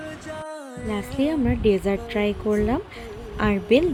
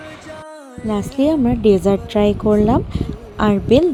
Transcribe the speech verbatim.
lastly আমরা dessert try করলাম আর bell